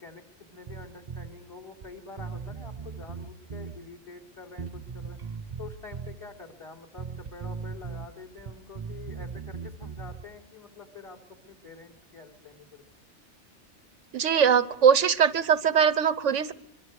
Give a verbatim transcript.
Characters में भी understanding हो। वो कई बार होता नहीं आपको जानबूझ के इरिटेट कर रहे हैं, कुछ कर रहे हैं, तो उस टाइम पे क्या करते हैं आप, मतलब चपेड़ वपेड़ लगा देते हैं उनको कि ऐसे करके समझाते हैं कि मतलब फिर आपको अपने पेरेंट्स की हेल्प लेनी पड़ती है? जी अ, कोशिश करती हूँ सबसे पहले तो मैं खुद ही